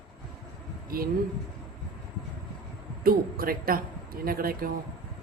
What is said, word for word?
In two கரெக்டா? என்ன கிடைக்கும்?